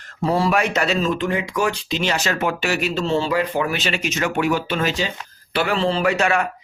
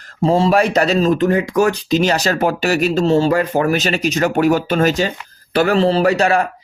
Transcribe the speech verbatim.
মুম্বাই তাদের নতুন head coach, তিনি আসার পর থেকে কিন্তু মুম্বাইয়ের ফরমেশনে কিছুটা পরিবর্তন হয়েছে। তবে মুম্বাই তারা